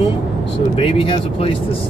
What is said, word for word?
So the baby has a place to sleep.